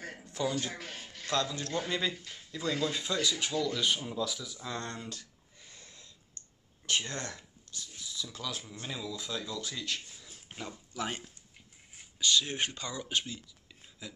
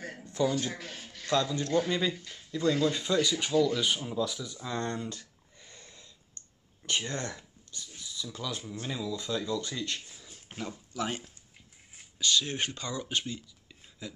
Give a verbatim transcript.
four hundred, five hundred watt maybe. Either way, I'm going for thirty-six volts on the blasters, and yeah, simple as minimal of thirty volts each. And that'll like seriously power up the speed, uh,